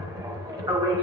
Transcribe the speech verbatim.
Await